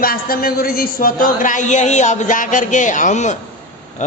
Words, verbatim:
वास्तव में गुरुजी स्वतः ग्राह्य ही अब जाकर के हम